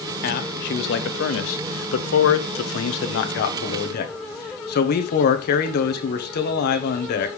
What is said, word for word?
half she was like a furnace, but forward the flames had not gotten below deck. So we four carried those who were still alive on deck